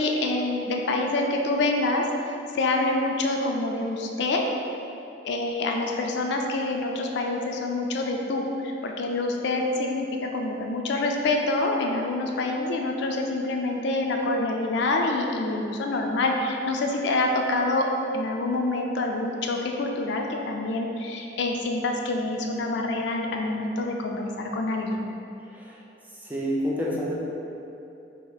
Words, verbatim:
Y, del país del que tú vengas, se hable mucho como de usted, eh, a las personas que en otros países son mucho de tú, porque el usted significa como que mucho respeto en algunos países y en otros es simplemente la cordialidad y y el uso normal. No sé si te ha tocado en algún momento algún choque cultural que también, eh, sientas que es una barrera al al momento de conversar con alguien. Sí, qué interesante.